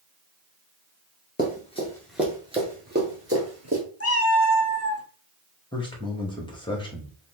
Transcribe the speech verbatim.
First moments of the session.